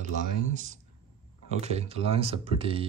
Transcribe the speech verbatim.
The lines, okay, the lines are pretty